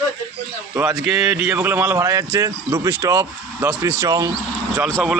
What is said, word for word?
তো আজকে ডিজে বকলে মাল ভাড়া যাচ্ছে, দু পিস টপ, দশ পিস চং, জল সবগুলো